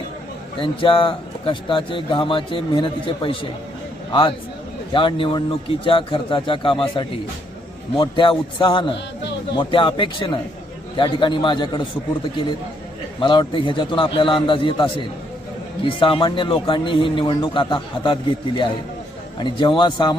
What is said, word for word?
त्यांच्या कष्टाचे, घामाचे, मेहनतीचे पैसे आज या निवडणुकीच्या खर्चाच्या कामासाठी मोठ्या उत्साहानं, मोठ्या अपेक्षेनं त्या ठिकाणी माझ्याकडे सुपूर्द केलेत. मला वाटतं ह्याच्यातून आपल्याला अंदाज येत असेल की सामान्य लोकांनी ही निवडणूक आता हातात घेतलेली आहे आणि जेव्हा सामान्य